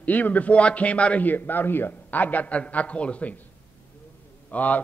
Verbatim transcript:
Even before I came out of here, out here, I got, I, I call the saints. Uh,